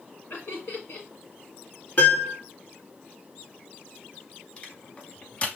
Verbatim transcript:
(no speech)